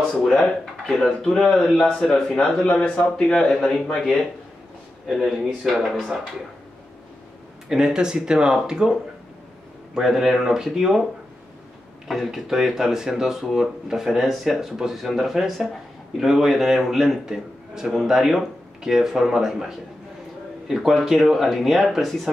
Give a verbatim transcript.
Asegurar que la altura del láser al final de la mesa óptica es la misma que en el inicio de la mesa óptica. En este sistema óptico voy a tener un objetivo, que es el que estoy estableciendo su referencia, su posición de referencia, y luego voy a tener un lente secundario que forma las imágenes, el cual quiero alinear precisamente